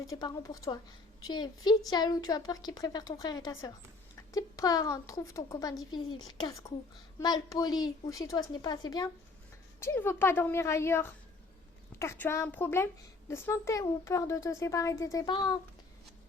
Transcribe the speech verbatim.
tes parents pour toi. Tu es vite jaloux, tu as peur qu'ils préfèrent ton frère et ta sœur. Tes parents trouvent ton copain difficile, casse-cou, mal poli, ou chez toi ce n'est pas assez bien. Tu ne veux pas dormir ailleurs car tu as un problème de santé ou peur de te séparer de tes parents.